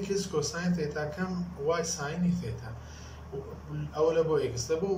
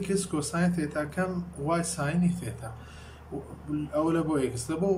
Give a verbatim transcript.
إكس كوساين ثيتا كم واي سايني ثيتا أولا بو إكس دبو